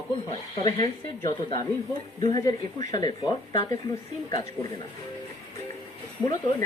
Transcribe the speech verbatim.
নকল হয়, তবে হ্যান্ডসেট যত দামি হোক দুই হাজার একুশ সালের পর তাতে কোনো সিম কাজ করবে না। মূলত